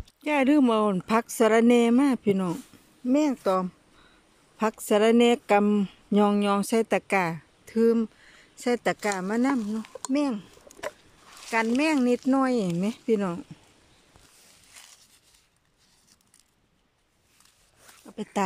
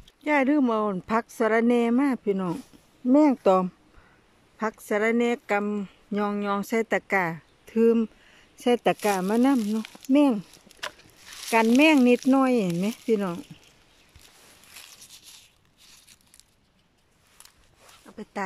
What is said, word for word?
ย่าลืมเอาผักสะระแหน่มาพี่น้องแมงตอมผักสะระแหน่กำยองยองใส่ตะกร้าทืมใส่ตะกร้ามานำเนาะแมงกันแมงนิดหน่อยเห็นไหมพี่น้องเอาไปตาก